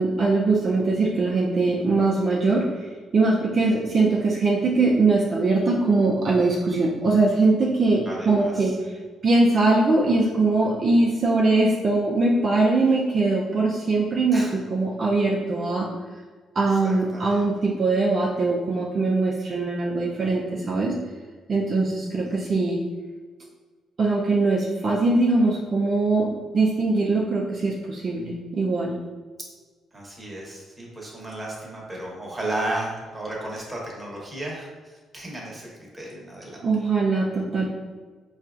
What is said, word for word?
a justamente decir que la gente más mayor, y más porque siento que es gente que no está abierta como a la discusión. O sea, es gente que como que Además, piensa algo y es como, y sobre esto me paro y me quedo por siempre y no estoy como abierto a, a, un a un exactamente. tipo de debate o como que me muestren en algo diferente, ¿sabes? Entonces creo que sí, o sea, aunque no es fácil, digamos, como distinguirlo, creo que sí es posible, igual. Así es. Sí, pues una lástima, pero ojalá ahora con esta tecnología tengan ese criterio en adelante. Ojalá, total.